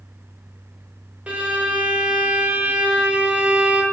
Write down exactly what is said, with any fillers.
(no speech)